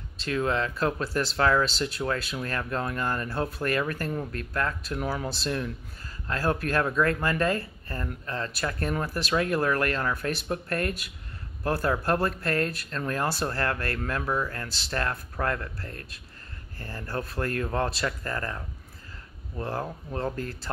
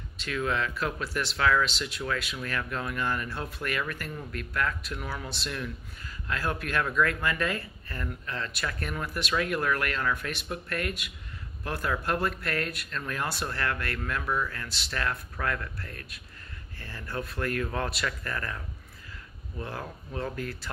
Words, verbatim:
to uh, cope with this virus situation we have going on, and hopefully everything will be back to normal soon. I hope you have a great Monday, and uh, check in with us regularly on our Facebook page, both our public page, and we also have a member and staff private page. And hopefully you've all checked that out. Well, we'll be talking